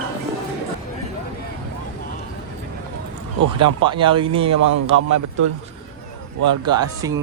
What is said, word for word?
Oh, nampaknya hari ni memang ramai betul warga asing